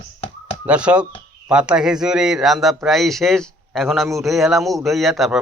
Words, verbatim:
দর্শক পাতলা খিচুড়ি রান্না প্রায় শেষ। এখন আমি উঠে এলাম, উঠে যা তারপর